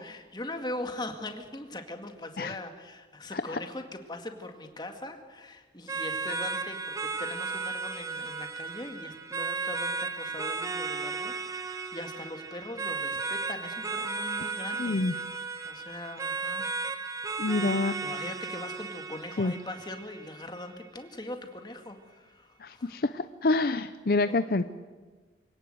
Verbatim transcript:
Yo no veo a alguien sacando a pasear a, a su conejo y que pase por mi casa y esté Dante, porque tenemos un árbol en, en la calle y es, luego está Dante acostado en medio del árbol y hasta los perros lo respetan. Es un perro muy, muy grande. Mm. O sea, uh, mira. Imagínate que vas con tu conejo sí. ahí paseando y agarra a Dante y pum, se lleva tu conejo. Mira, Cacan.